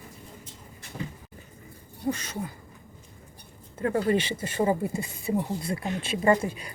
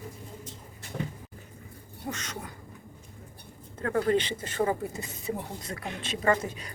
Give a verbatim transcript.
Ну що, треба вирішити, що робити з цими гудзиками. Чи брати